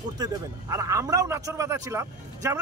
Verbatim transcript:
করতে দেবে না। আর আমরাও নাচরবাদা ছিলাম যে আমরা